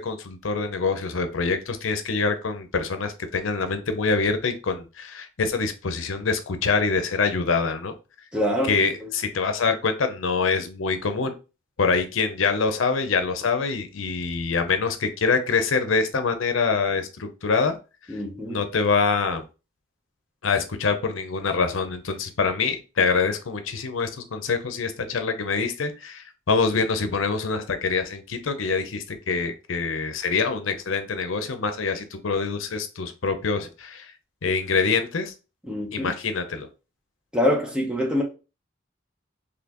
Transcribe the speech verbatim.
consultor de negocios o de proyectos, tienes que llegar con personas que tengan la mente muy abierta y con esa disposición de escuchar y de ser ayudada, ¿no? Claro, Que si te vas a dar cuenta, no es muy común. Por ahí quien ya lo sabe, ya lo sabe y, y a menos que quiera crecer de esta manera estructurada, ujú, no te va a escuchar por ninguna razón. Entonces, para mí, te agradezco muchísimo estos consejos y esta charla que me diste. Vamos viendo si ponemos unas taquerías en Quito, que ya dijiste que, que sería un excelente negocio, más allá si tú produces tus propios eh, ingredientes, ujú. imagínatelo. Claro que sí, completamente.